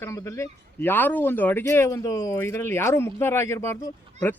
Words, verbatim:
ಕಾರ್ಯಕ್ರಮದಲ್ಲಿ ಯಾರೂ ಒಂದು ಅಡುಗೆ ಒಂದು ಇದರಲ್ಲಿ ಯಾರೂ ಮುಗ್ಧರಾಗಿರಬಾರ್ದು. ಪ್ರತಿ